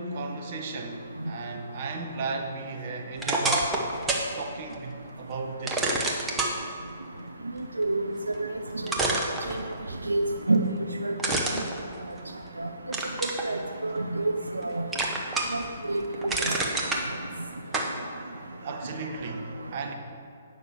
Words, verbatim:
conversation, and I am glad we have enjoyed talking with, about this. Absolutely, and